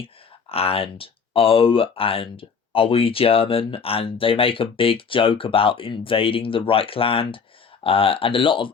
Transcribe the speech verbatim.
and O and are we German, and they make a big joke about invading the Reichland, uh, and a lot of